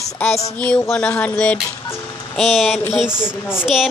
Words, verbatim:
S U one hundred, and he's scamming